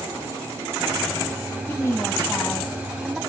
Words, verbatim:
Ini ya, Sal. Anak